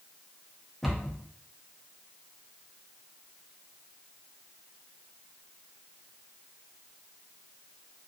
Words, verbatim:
(no speech)